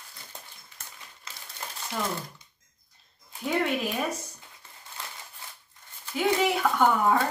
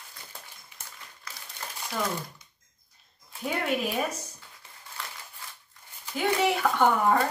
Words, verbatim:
So here it is. Here they are.